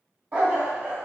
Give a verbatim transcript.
(no speech)